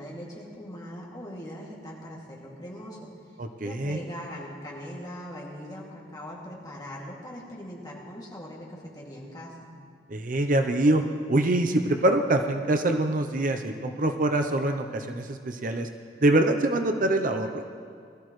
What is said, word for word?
de leche espumada o bebida vegetal para hacerlo cremoso. Ok. Le agrega can- canela, vainilla o cacao al prepararlo para experimentar con sabores de cafetería en casa. Eh, ya veo. Oye, y si preparo café en casa algunos días y compro fuera solo en ocasiones especiales, ¿de verdad se va a notar el ahorro?